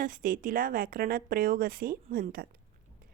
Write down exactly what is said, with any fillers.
असते तिला व्याकरणात प्रयोग असे म्हणतात.